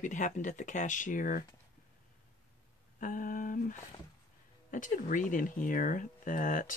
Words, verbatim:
It happened at the cashier. Um, I did read in here that